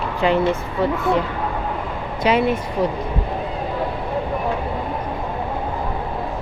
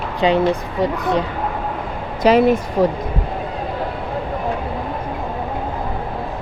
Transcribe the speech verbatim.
Chinese food siya. Chinese food.